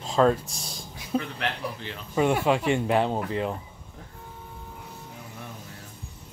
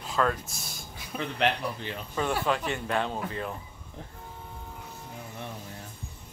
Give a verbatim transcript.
parts. For the Batmobile. For the fucking Batmobile.